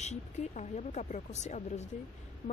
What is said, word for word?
Šípky a jablka pro kosy a brzdy